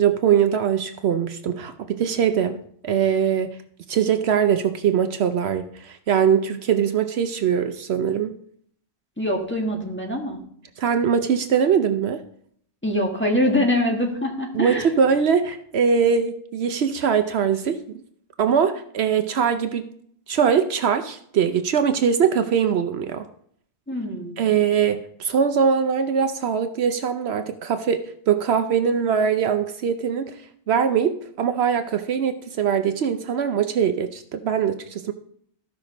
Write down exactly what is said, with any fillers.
Japonya'da aşık olmuştum. A, bir de şeyde eee, içecekler de çok iyi matchalar. Yani Türkiye'de biz matcha içmiyoruz sanırım. Yok, duymadım ben ama. Sen matcha hiç denemedin mi? Yok, hayır, denemedim. Matcha böyle eee, yeşil çay tarzı ama eee, çay gibi şöyle çay diye geçiyor ama içerisinde kafein bulunuyor. Hmm. Eee, son zamanlarda biraz sağlıklı yaşamla artık kafe, böyle kahvenin verdiği anksiyetenin vermeyip ama hala kafein etkisi verdiği için insanlar matcha'ya geçti. Ben de açıkçası